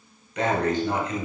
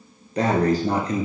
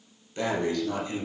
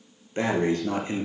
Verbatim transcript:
batteries not in